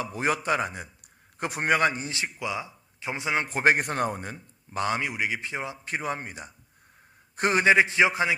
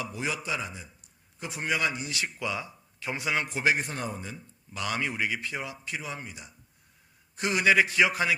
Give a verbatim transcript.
모였다라는 그 분명한 인식과 겸손한 고백에서 나오는 마음이 우리에게 필요합니다. 그 은혜를 기억하는